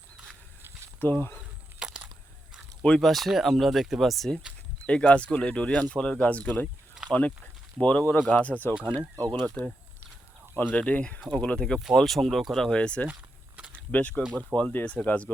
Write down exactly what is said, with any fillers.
তো ওই পাশে আমরা দেখতে পাচ্ছি এই গাছগুলোই ডুরিয়ান ফলের গাছগুলোই অনেক বড় বড় গাছ আছে ওখানে, ওগুলোতে অলরেডি ওগুলো থেকে ফল সংগ্রহ করা হয়েছে, বেশ কয়েকবার ফল দিয়েছে গাছগুলো।